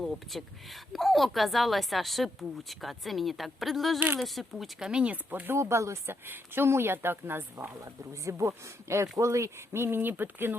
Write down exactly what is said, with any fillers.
хлопчик. Ну, оказалася Шипучка. Це мені так предложили Шипучка, мені сподобалося. Чому я так назвала, друзі? Бо коли мені підкинули